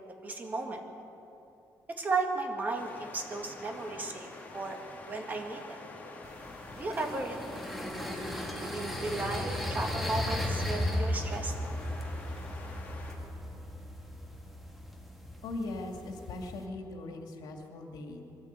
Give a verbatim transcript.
in the busy moment. It's like my mind keeps those memories safe for when I need them. Do you ever rely on travel moments when you're stressed? Oh yes, especially during stressful days.